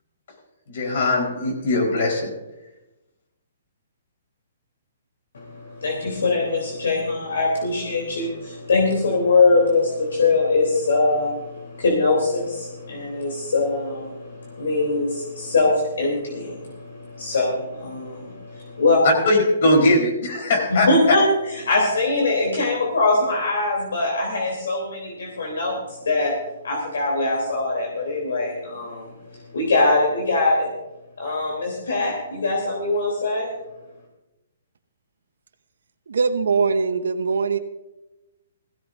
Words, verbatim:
Jehan, you're blessed. Thank you for that, Mister Jahan. I appreciate you. Thank you for the word, Mister Latrell. It's uh, kenosis, and it um, means self-emptying. So, um, well, I know you're gonna get it. I seen it. It came across my eyes, but I had so many different notes that I forgot where I saw that. But anyway, um, we got it. We got it. Um, Miss Pat, you got something you want to say? Good morning. Good morning.